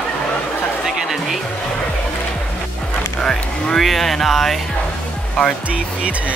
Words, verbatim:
Time to dig in and eat. Alright, Maria and I are defeated.